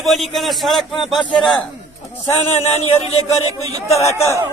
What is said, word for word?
बोलिकन सडकमा बसेर साना नानीहरूले गरेको युद्धबाट